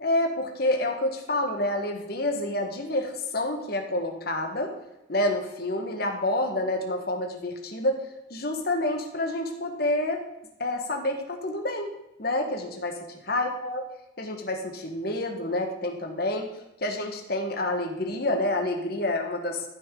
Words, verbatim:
É, porque é o que eu te falo, né? A leveza e a diversão que é colocada, né, no filme, ele aborda, né, de uma forma divertida, justamente para a gente poder é, saber que tá tudo bem, né? Que a gente vai sentir raiva, que a gente vai sentir medo, né? Que tem também, que a gente tem a alegria, né? A alegria é uma das